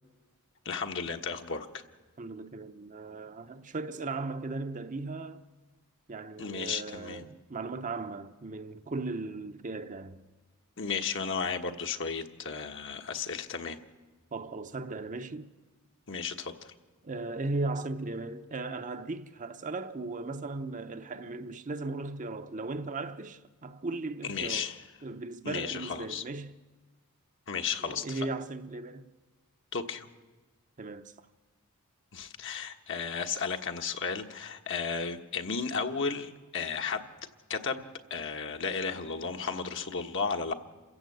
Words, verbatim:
الحمد لله، انت إيه اخبارك؟ الحمد لله تمام. آه، شوية أسئلة عامة كده نبدأ بيها. يعني ماشي تمام. آه، معلومات عامة من كل الفئات يعني. ماشي، وانا معايا برضو شوية آه، اسئلة. تمام. طب خلاص هبدأ أنا ماشي. ماشي اتفضل. آه، إيه هي عاصمة اليابان؟ آه، أنا هديك هسألك ومثلا الح... م- مش لازم أقول اختيارات، لو أنت معرفتش هتقول لي ماشي الاختيارات بالنسبة لك ماشي وبالنسبة لي خلاص. ماشي. ماشي خلاص إيه هي اتفقنا. عاصمة اليابان؟ طوكيو. تمام صح. آه، اسألك انا السؤال. آه، مين اول آه، حد كتب آه، لا اله الا الله محمد رسول الله على العلم؟